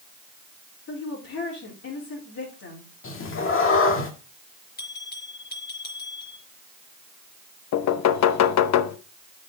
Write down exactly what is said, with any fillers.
So he will perish an innocent victim.